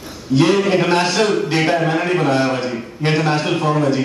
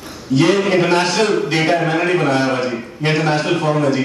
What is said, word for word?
ये international data है, मैंने नहीं बनाया हुआ जी, ये इंटरनेशनल फर्म है जी।